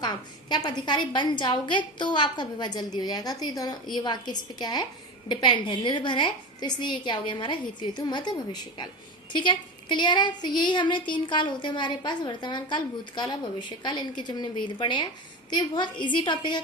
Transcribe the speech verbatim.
काम, क्या आप अधिकारी बन जाओगे तो आपका विवाह जल्दी हो जाएगा। तो ये दोनों ये वाक्य इस पे क्या है, डिपेंड है, निर्भर है। तो इसलिए ये क्या हो गया हमारा हेतु हेतु मध्य भविष्यकाल। ठीक है, क्लियर है। तो यही हमने तीन काल होते हैं हमारे पास, वर्तमान काल, भूतकाल और भविष्यकाल। इनके जो हमने भेद पढ़े हैं। तो ये बहुत इजी टॉपिक है।